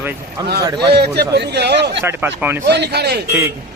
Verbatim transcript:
साढ़े पाँच पाँच पौने ठीक है।